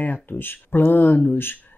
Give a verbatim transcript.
projetos, planos,